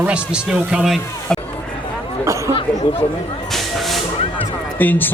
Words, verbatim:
The rest are still coming. In